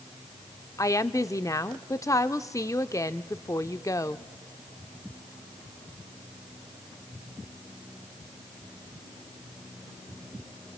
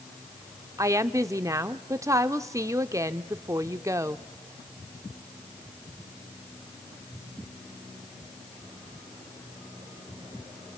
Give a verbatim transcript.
I am busy now, but I will see you again before you go."